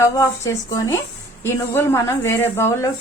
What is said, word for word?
stove off చేసుకొని ఈ నువ్వులు మనం వేరే బౌల్లో